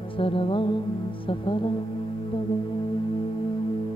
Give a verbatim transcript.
सर्वं सफलं भवेत्।